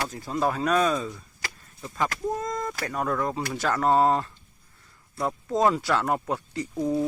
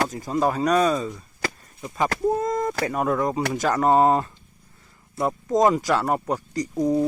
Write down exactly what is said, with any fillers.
chỉ xuống tàu hành nơ phập búaเป็ดnó rồi mình chạm nó nó buồn chạm nó bật tị u